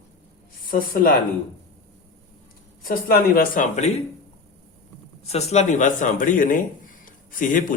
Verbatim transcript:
સસલાની. સસલાની વાત સાંભળી સસલાની વાત સાંભળી અને સિંહે